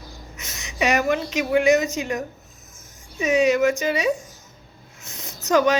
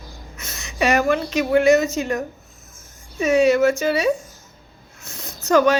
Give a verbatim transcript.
এমন কি বলেও ছিল যে এবছরে সবাই